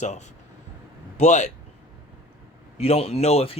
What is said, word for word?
stuff. But you don't know if